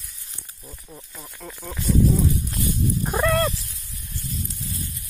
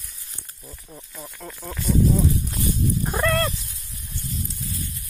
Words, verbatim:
О-о-о-о-о-о-о. Крець!